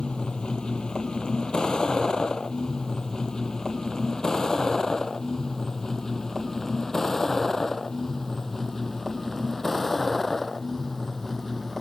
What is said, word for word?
(no speech)